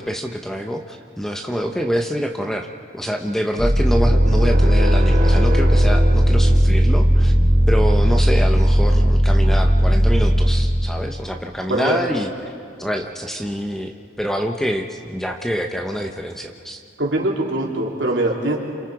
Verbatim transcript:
peso que traigo, no es como de, ok, voy a salir a correr. O sea, de verdad que no, va, no voy a tener el ánimo. O sea, no quiero que sea, no quiero sufrirlo, pero no sé, a lo mejor caminar cuarenta minutos, ¿sabes? O sea, pero caminar y relax, así, pero algo que ya que, que haga una diferencia, pues. Comprendo tu punto, pero mira, bien.